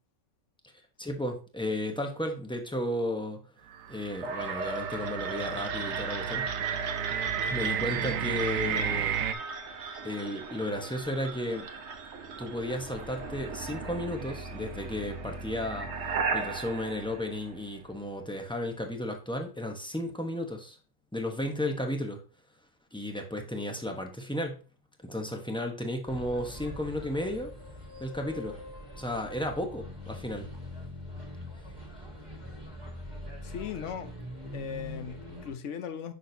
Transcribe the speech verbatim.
Sí, pues, eh, tal cual. De hecho, eh, bueno, obviamente cuando lo veía rápido y toda la cuestión, me di cuenta que el- lo gracioso era que tú podías saltarte cinco minutos desde que partía el resumen, el opening y como te dejaban el capítulo actual, eran cinco minutos de los veinte del capítulo. Y después tenías la parte final. Entonces al final tenías como cinco minutos y medio del capítulo. O sea, era poco al final. Sí, no. Eh, inclusive en algunos